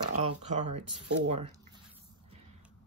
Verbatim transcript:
all cards for